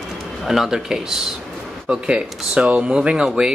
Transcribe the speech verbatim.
another case. Okay, so moving away